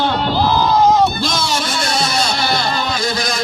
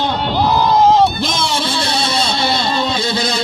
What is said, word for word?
वाह